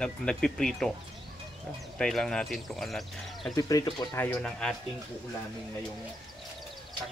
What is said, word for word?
Nag, nagpiprito. Try lang natin itong alat. Nagpiprito po tayo ng ating uulamin ngayong